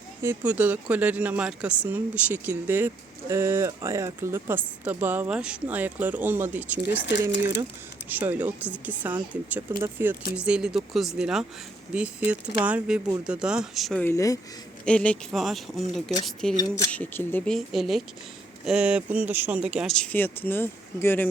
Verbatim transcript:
Ve burada da Collarina markasının bu şekilde e, ayaklı pasta tabağı var. Şunun ayakları olmadığı için gösteremiyorum. Şöyle otuz iki santim çapında, fiyatı yüz elli dokuz lira bir fiyatı var. Ve burada da şöyle elek var. Onu da göstereyim. Bu şekilde bir elek. E, bunun da şu anda gerçi fiyatını göremiyorum.